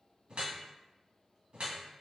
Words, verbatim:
(no speech)